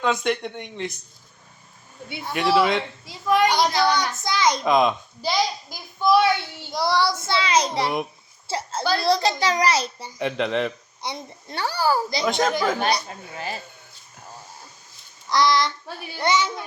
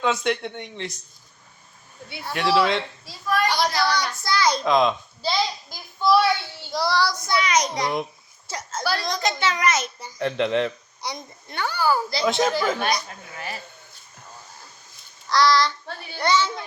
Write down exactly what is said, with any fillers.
Translate it in English. Before, Can you do it? Before you go outside. Oh. Then before you go outside. Look. To, uh, look at the right. And the left. And no. Then oh, syempre. And the right. Uh,